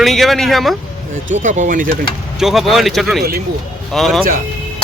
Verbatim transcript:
ચટણી કેવાની છે આમાં? ચોખા પૌવાની ચટણી. ચોખા પૌવાની ચટણી, લીંબુ, મરચા,